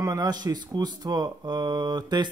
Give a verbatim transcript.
naše iskustvo test